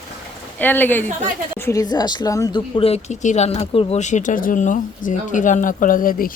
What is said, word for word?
এর লেগেই দিত। ফ্রিজে আসলাম দুপুরে কি কি রান্না করব সেটার জন্য, যে কি রান্না করা যায় দেখি।